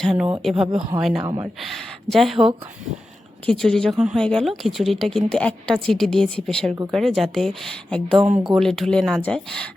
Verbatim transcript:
মিষ্টান্ন এভাবে হয় না আমার। যাই হোক, খিচুড়ি যখন হয়ে গেল, খিচুড়িটা কিন্তু একটা সিটি দিয়েছি প্রেশার কুকারে যাতে একদম গলে ঢুলে না যায়।